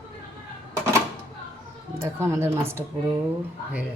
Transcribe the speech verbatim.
দেখো আমাদের মাছটা পুরো হয়ে গেছে।